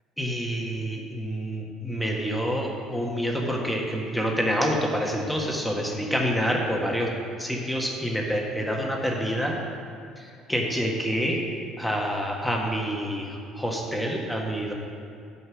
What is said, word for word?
Y, mm, me dio un miedo porque, em, yo no tenía auto para ese entonces, so, decidí caminar por varios sitios y me pe me he dado una perdida que llegué a a mi hostel, a mi